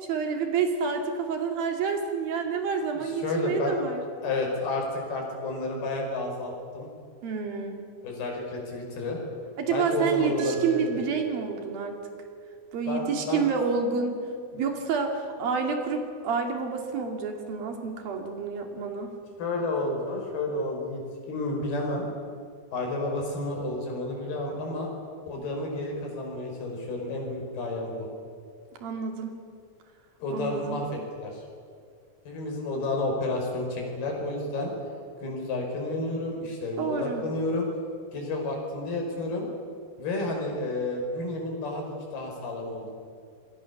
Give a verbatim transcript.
Şöyle bir beş saati kafadan harcarsın ya. Ne var, zaman Şöyle geçirmeye de ben, var. evet, artık artık onları bayağı bir azalttım. Hmm. Özellikle Twitter'ı. Acaba Bence sen uzun yetişkin bir olabilir. birey mi oldun artık? Böyle Ben yetişkin ve ben olgun. Yoksa aile kurup aile babası mı olacaksın? Az mı kaldı bunu yapmana? şöyle oldu, şöyle oldu. Yetişkin mi bilemem. Aile babası mı olacağım onu bilemem ama odamı geri kazanmaya çalışıyorum. En büyük gayem bu. Anladım. Odamı Anladım. mahvettiler. Hepimizin odağına operasyon çektiler. O yüzden gündüz erken uyanıyorum, işlerime Doğru. odaklanıyorum. Gece vaktinde yatıyorum ve hani e, bünyemin daha dinç, daha sağlam oldu.